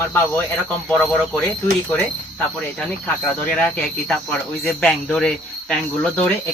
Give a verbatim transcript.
আমার বাবা এরকম বড় বড় করে তৈরি করে তারপরে এখানে কাঁকড়া ধরে রাখে কি, তারপর ওই যে ব্যাং ধরে ব্যাংগুলো ধরে